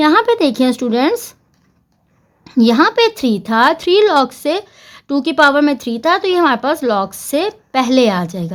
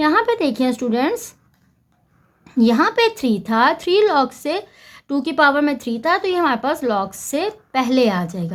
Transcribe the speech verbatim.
यहाँ पे देखिए स्टूडेंट्स, यहाँ पे थ्री था, थ्री लॉग से टू की पावर में थ्री था, तो ये हमारे पास लॉग से पहले आ जाएगा।